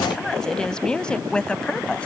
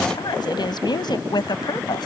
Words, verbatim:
Because it is music with a purpose.